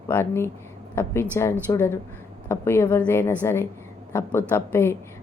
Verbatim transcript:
వారిని తప్పించాలని చూడరు. తప్పు ఎవరిదైనా సరే తప్పు తప్పే.